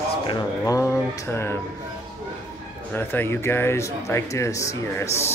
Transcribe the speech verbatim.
It's been a long time. And I thought you guys would like to see us.